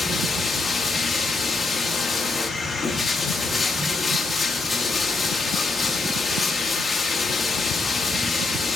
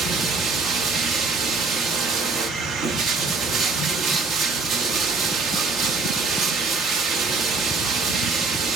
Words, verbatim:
(no speech)